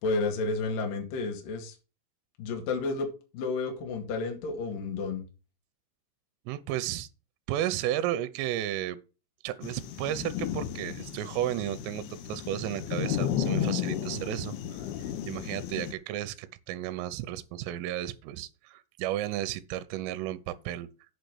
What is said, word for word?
poder hacer eso en la mente es, es yo tal vez lo, lo veo como un talento o un don. Mm, Pues puede ser eh, que cha- es- puede ser que porque estoy joven y no tengo tantas cosas en la cabeza, se me facilita hacer eso. Imagínate, ya que crezca, que tenga más responsabilidades, pues ya voy a necesitar tenerlo en papel